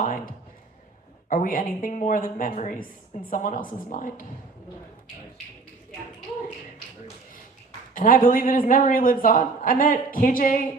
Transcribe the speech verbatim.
mind? Are we anything more than memories in someone else's mind? And I believe that his memory lives on. I met K J